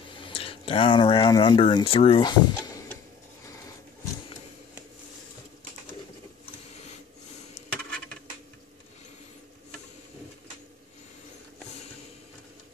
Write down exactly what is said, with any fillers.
Down, around, under, and through.